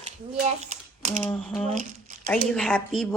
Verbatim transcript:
Yes. Mm-hmm. Are you happy,